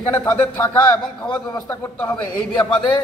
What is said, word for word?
এখানে তাদের থাকা এবং খাওয়ার ব্যবস্থা করতে হবে। এই ব্যাপারে